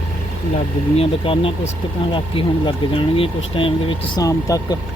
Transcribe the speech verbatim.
ਲੱਗ ਗਈਆਂ ਦੁਕਾਨਾਂ, ਕੁਛ ਕੁ ਤਾਂ ਬਾਕੀ ਹੁਣ ਲੱਗ ਜਾਣਗੀਆਂ ਕੁਛ ਟਾਈਮ ਦੇ ਵਿੱਚ, ਸ਼ਾਮ ਤੱਕ।